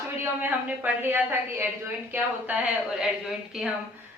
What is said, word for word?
video में हमने पढ़ लिया था कि एडजॉइंट क्या होता है और एडजॉइंट की हम